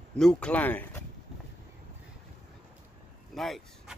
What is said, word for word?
New client. Nice.